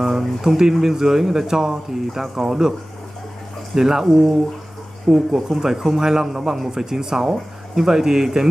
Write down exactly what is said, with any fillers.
Thông tin bên dưới người ta cho thì ta có được đấy là U U của không phẩy không hai lăm nó bằng một phẩy chín sáu. Như vậy thì cái